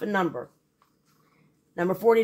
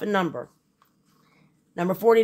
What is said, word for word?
number. Number forty.